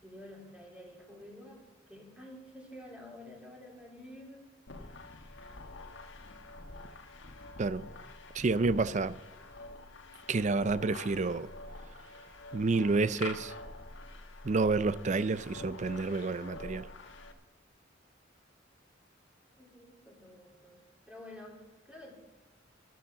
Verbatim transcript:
Y veo los trailers y dijo, igual, que ay, ya llega la hora, ya van a salir. Claro. Sí, a mí me pasa que la verdad prefiero mil veces no ver los trailers y sorprenderme con el material.